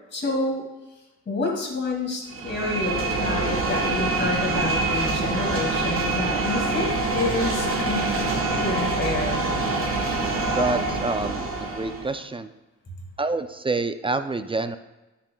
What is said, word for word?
So, what's one stereotype that you've heard about your generation that you think is unfair? That's um, a great question. I would say every generation